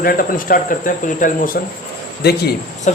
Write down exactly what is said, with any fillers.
Direct अपन start करते हैं projectile motion. देखिए सब